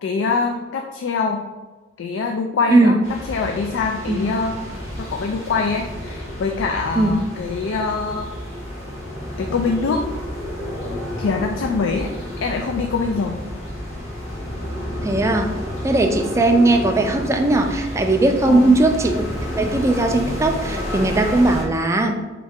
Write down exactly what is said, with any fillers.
cái uh, cáp treo, cái uh, đu quay ừ. nữa. Cáp treo lại đi sang cái uh, nó có cái đu quay ấy, với cả ừ. cái uh, cái công viên nước thì là năm trăm mấy. Em lại không đi công viên rồi. Thế à? Thế để chị xem, nghe có vẻ hấp dẫn nhở. Tại vì biết không, hôm trước chị lấy cái video trên TikTok thì người ta cũng bảo là